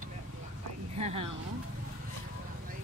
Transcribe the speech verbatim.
Não.